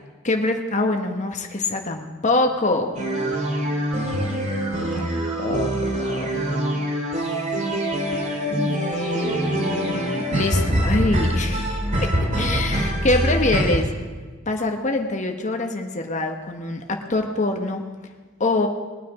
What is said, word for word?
¿Qué pre- ah, bueno, no, es que esa tampoco. Listo. Ay. ¿Qué prefieres? ¿Pasar cuarenta y ocho horas encerrado con un actor porno o